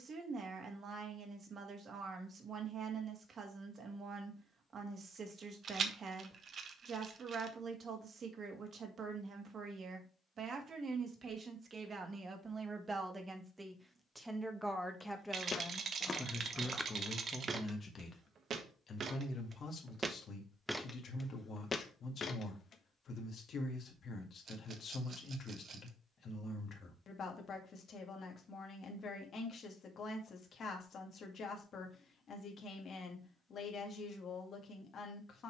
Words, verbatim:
soon there, and lying in his mother's arms, one hand on his cousin's and one on his sister's bent head, Jasper rapidly told the secret which had burdened him for a year. By afternoon his patience gave out and he openly rebelled against the tender guard kept over him. But her spirits were wakeful and agitated, and finding it impossible to sleep, she determined to watch once more for the mysterious appearance that had so much interested and alarmed her. About the breakfast table next morning, and very anxious the glances cast on Sir Jasper as he came in, late as usual, looking uncommonly